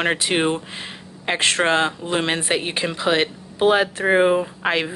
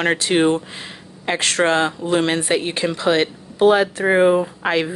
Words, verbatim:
one or two extra lumens that you can put blood through, I V